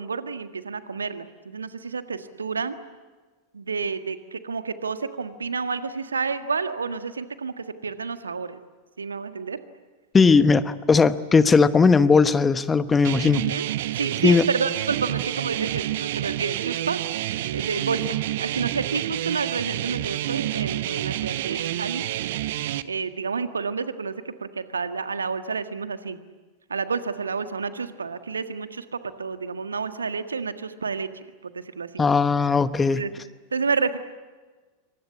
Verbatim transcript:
engorda y empiezan a comerla. Entonces no sé si esa textura de, de que como que todo se combina o algo, si sabe igual, o no se siente como que se pierden los sabores. ¿Sí me voy a entender? Sí, mira, o sea, que se la comen en bolsa, es a lo que me imagino. Y mira, Perdón, discúlpame, como dice, disculpa, eh, voy, no sé qué justo las relaciones eh, digamos en Colombia se conoce que porque acá la- a la bolsa le decimos así, a las bolsas, a la bolsa, una chuspa, aquí le decimos chuspa para todos, digamos una bolsa de leche y una chuspa de leche, por decirlo así. ah, ok. Entonces, entonces me, re-